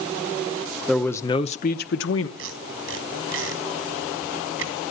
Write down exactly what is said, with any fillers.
There was no speech between us.